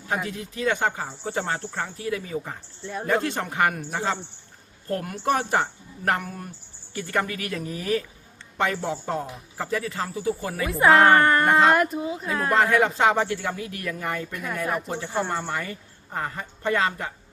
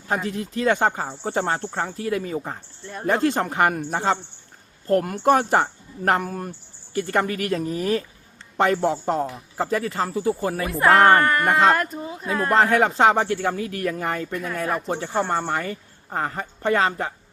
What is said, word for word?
ทันทีที่ได้ทราบข่าวก็จะมาทุกครั้งที่ได้มีโอกาสแล้วที่สำคัญนะครับผมก็จะนำกิจกรรมดีๆอย่างนี้ไปบอกต่อกับญาติธรรมทุกๆคนในหมู่บ้านนะครับในหมู่บ้านให้รับทราบว่ากิจกรรมนี้ดียังไงเป็นยังไงเราควรจะเข้ามาไหมพยายามจะ